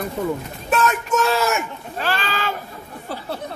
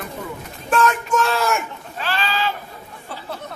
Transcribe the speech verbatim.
Colón.